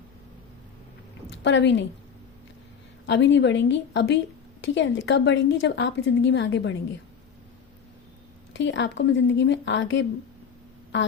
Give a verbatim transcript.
पर अभी नहीं, अभी नहीं बढ़ेंगी अभी, ठीक है। कब बढ़ेंगी? जब आप ज़िंदगी में आगे बढ़ेंगे, ठीक है। आपको मैं ज़िंदगी में आगे